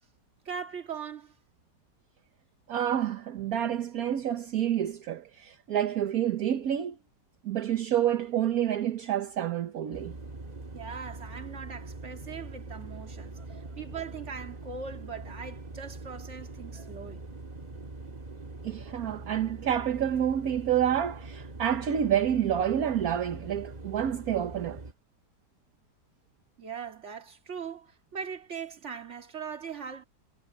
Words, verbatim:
Capricorn. Ah, that explains your serious trick. Like you feel deeply, but you show it only when you trust someone fully. Yes, I'm not expressive with emotions. People think I'm cold, but I just process things slowly. Yeah, and Capricorn moon people are actually very loyal and loving, like once they open up. Yes, that's true, but it takes time. Astrology helps.